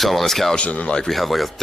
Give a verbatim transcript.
So I'm on this couch and like we have like a